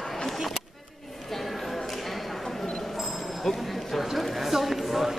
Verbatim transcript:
Oh, sorry. Sorry.